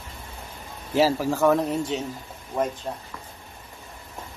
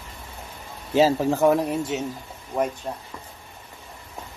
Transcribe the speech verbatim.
Yan, pag naka-on ng engine, white siya.